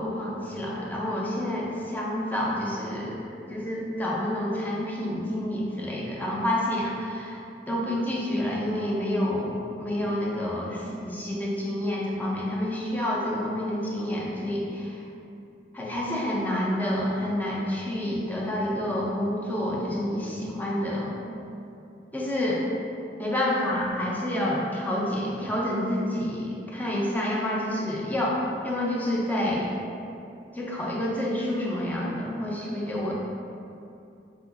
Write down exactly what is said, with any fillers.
我放弃了，然后我现在想找就是就是找那种产品经理之类的，然后发现啊都被拒绝了，因为没有没有那个实习的经验这方面，他们需要这个方面的经验，所以还还是很难的，很难去得到一个工作，就是你喜欢的，就是没办法，还是要调节调整自己，看一下，要么就是要，要么就是在就考一个证书什么样的，或许会对我